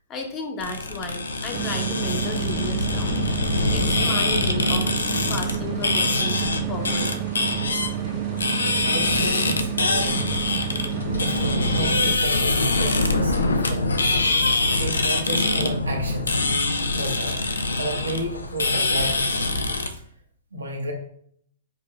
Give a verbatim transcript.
I think that's why I try to mentor juniors now. It's my way of passing the lessons forward. Yes, students don't take only lessons from you. They notice our actions, but our very proof of life. My, gra-